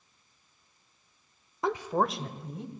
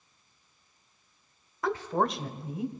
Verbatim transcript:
Unfortunately,